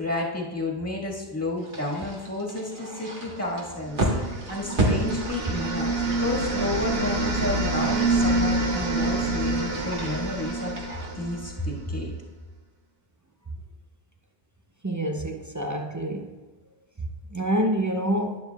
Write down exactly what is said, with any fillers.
Gratitude made us slow down and forced us to sit with ourselves. And strangely enough, those slower moments are now some of the most meaningful memories of this decade. Yes, exactly. And you know,